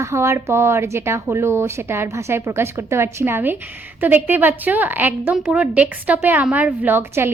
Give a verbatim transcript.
হওয়ার পর যেটা হলো সেটা আর ভাষায় প্রকাশ করতে পারছি না আমি। তো দেখতেই পাচ্ছ একদম পুরো ডেস্কটপে আমার ভ্লগ চালিয়ে